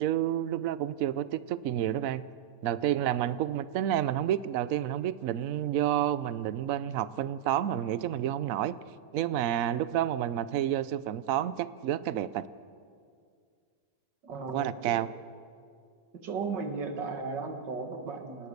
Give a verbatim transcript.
Chứ lúc đó cũng chưa có tiếp xúc gì nhiều đó bạn. Đầu tiên là mình cũng mình tính ra mình hông biết đầu tiên mình hông biết định vô mình định bên học bên Toán mà mình nghĩ chắc mình vô hông nổi. Nếu mà lúc đó mà mình mà thi vô sư phạm Toán chắc rớt cái bẹp à. Ờ, Quá là cao. cái chỗ mình hiện tại đang có một bạn, ờ